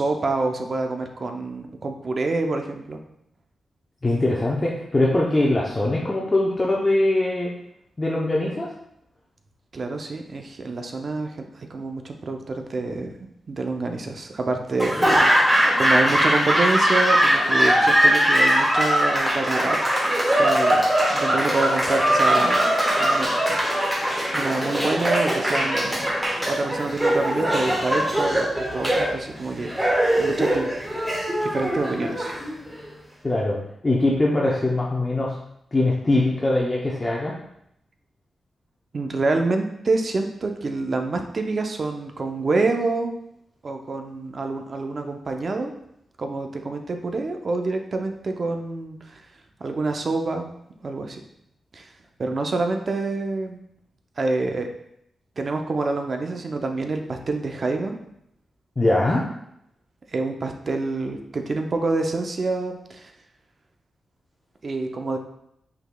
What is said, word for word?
sopa o se pueda comer con, con puré, por ejemplo. Qué interesante. ¿Pero es porque la zona es como productora de, de longanizas? Claro, sí, en en la zona hay como muchos productores de, de longanizas. Aparte, como hay mucha competencia, como que siento yo que hay mucha variedad, eh, donde uno puede comprar que sea una, una muy buena y que sea otra persona tiene otra opinión, pero está hecho, todo esto, así como que hay muchas di- diferentes opiniones. Claro. ¿Y qué preparación más o menos tienes típica de allá que se haga? Realmente siento que las más típicas son con huevo o con algún, algún acompañado, como te comenté, puré, o directamente con alguna sopa, algo así. Pero no solamente eh, tenemos como la longaniza, sino también el pastel de jaiba. ¿Ya? Es un pastel que tiene un poco de esencia, eh, como